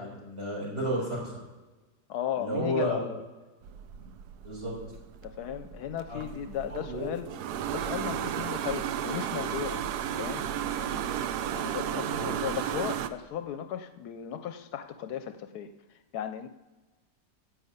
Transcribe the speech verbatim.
ال- البيضة والفرخة، اه اللي مين هو يجاوب؟ بالظبط. انت فاهم هنا في دي ده, ده سؤال ده سؤال المفروض منه فايدة ومش موضوع. فاهم؟ ده مش المفروض موضوع، بس هو بس هو بيناقش بيناقش تحت قضية فلسفية. يعني